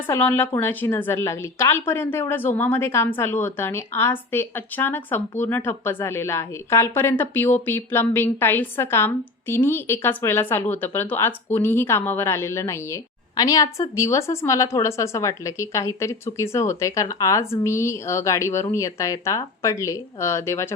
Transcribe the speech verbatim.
सलॉनला कुणाची नजर लागली. कालपर्यंत एवढं जोमामध्ये काम चालू होतं आणि आज ते अचानक संपूर्ण ठप्प झालेलं आहे. कालपर्यंत पीओपी, प्लंबिंग, टाईल्सचं काम तिन्ही एकाच वेळेला चालू होतं, परंतु आज कोणीही कामावर आलेलं नाहीये. आणि आजचा दिवसच मला थोडंसं असं वाटलं की काहीतरी चुकीचं होतंय, कारण आज मी गाडीवरून येता येता पडले. देवाच्या